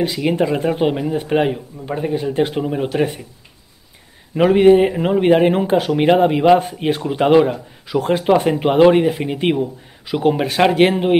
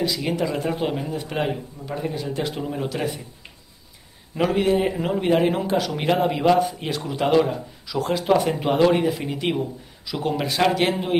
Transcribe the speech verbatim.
El siguiente retrato de Menéndez Pelayo, me parece que es el texto número trece. No olvidaré, no olvidaré nunca su mirada vivaz y escrutadora, su gesto acentuador y definitivo, su conversar yendo y